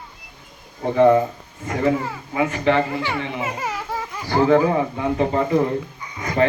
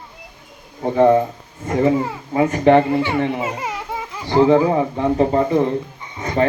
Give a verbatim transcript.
ఒక seven months back నుంచి నేను షుగరు దాంతోపాటు స్పైన్